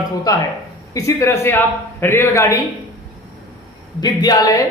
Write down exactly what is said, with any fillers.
होता है। इसी तरह से आप रेलगाड़ी, विद्यालय,